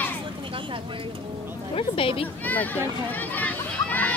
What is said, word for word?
Where's the baby? Right there.